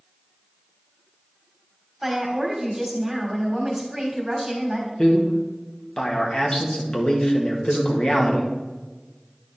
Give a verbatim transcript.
But I ordered you just now when the woman screamed to rush in and let Who, by our absence of belief in their physical reality,